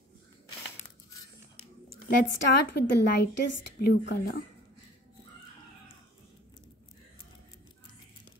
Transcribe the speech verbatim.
Let's start with the lightest blue color.